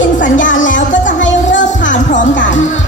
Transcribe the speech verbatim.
สัญญาณแล้วก็จะให้เริ่มทานพร้อมกัน